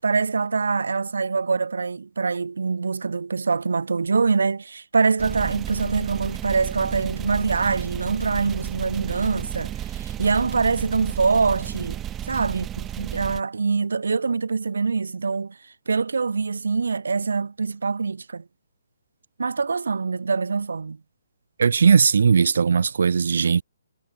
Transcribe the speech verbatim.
Parece que ela tá, ela saiu agora para ir, para ir em busca do pessoal que matou o Joey, né? Parece que ela tá, o pessoal tá reclamando que parece que ela tá indo pra uma viagem, não pra ir em busca de uma vingança. E ela não parece tão forte, sabe? Ela- e tô- eu também tô percebendo isso. Então, pelo que eu vi, assim, é- essa é a principal crítica. Mas tô gostando da mesma forma. Eu tinha sim visto algumas coisas de gente